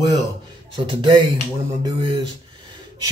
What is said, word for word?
Well, so today what I'm gonna do is